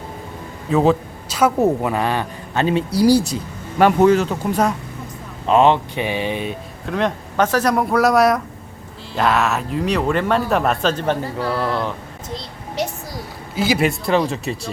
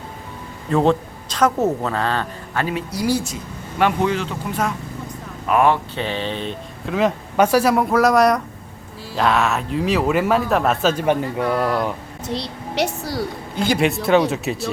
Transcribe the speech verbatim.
요거 차고 오거나 아니면 이미지만 보여줘도 콤사? 콤사. 오케이. 그러면 마사지 한번 골라봐요. 네. 야, 유미 오랜만이다. 마사지 받는 거. 제일 베스트. 이게 베스트라고 적혀있지.